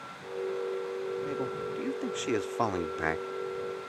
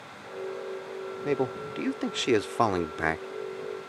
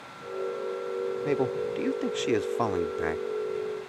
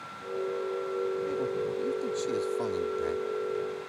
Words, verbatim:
Mabel, do you think she is falling back?